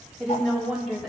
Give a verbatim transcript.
It is no wonder that